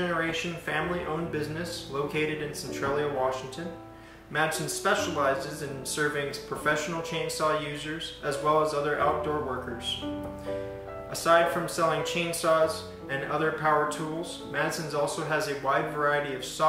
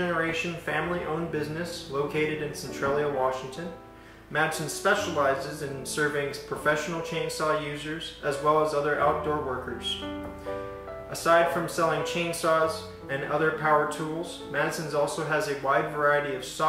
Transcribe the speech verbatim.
generation family-owned business located in Centralia, Washington. Madsen specializes in serving professional chainsaw users as well as other outdoor workers. Aside from selling chainsaws and other power tools, Madsen's also has a wide variety of software